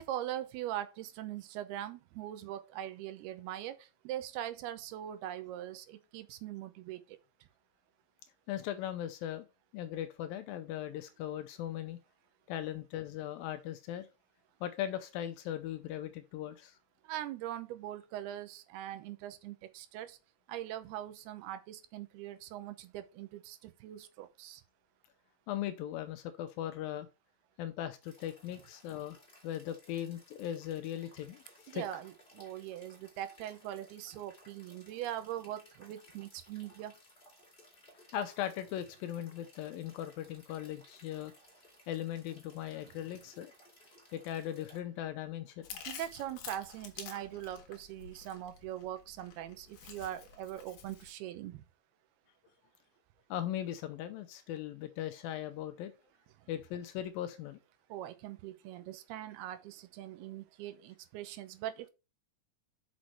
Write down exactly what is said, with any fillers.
Follow a few artists on Instagram whose work I really admire. Their styles are so diverse, it keeps me motivated. Instagram is uh, yeah, great for that. I've uh, discovered so many talented uh, artists there. What kind of styles uh, do you gravitate towards? I'm drawn to bold colors and interesting textures. I love how some artists can create so much depth into just a few strokes. Uh, me too. I'm a sucker for uh, impasto techniques uh, where the paint is uh, really thin, thick. Yeah, oh yes, the tactile quality is so appealing. Do you ever work with mixed media? I've started to experiment with uh, incorporating college uh, element into my acrylics. It add a different uh, dimension. That sounds fascinating. I do love to see some of your work sometimes if you are ever open to sharing. Uh, maybe sometime I'm still a bit uh, shy about it. It feels very personal. Oh, I completely understand. Art is such an immediate expressions, but it